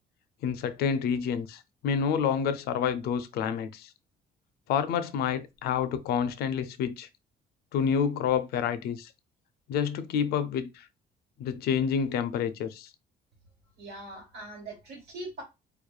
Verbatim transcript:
in certain regions may no longer survive those climates. Farmers might have to constantly switch to new crop varieties just to keep up with the changing temperatures. Yeah, and the tricky part.